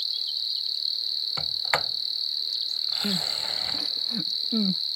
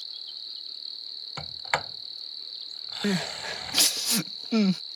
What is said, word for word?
Mm. Mm.